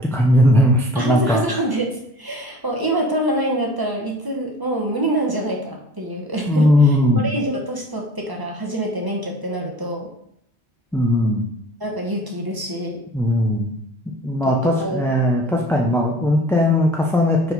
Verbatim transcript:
て感じになりました。あ、そうなんか、そうです。もう今取らないんだったらいつもう無理なんじゃないかっていう うこれ以ん、上年取ってから初めて免許ってなるとうん、なんか勇気いるし、うん。まあ、確か、とか、えー確かに、まあ、運転重ねて